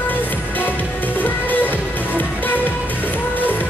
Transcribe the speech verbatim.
(no speech)